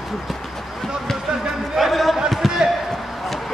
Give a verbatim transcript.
Göster kendini.